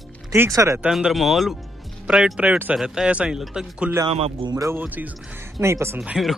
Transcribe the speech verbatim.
ठीक सा रहता है अंदर माहौल, प्राइवेट प्राइवेट सा रहता है, ऐसा नहीं लगता कि खुले आम आप घूम रहे हो। वो चीज़ नहीं पसंद भाई मेरे को।